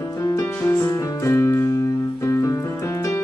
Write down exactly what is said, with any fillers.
(no speech)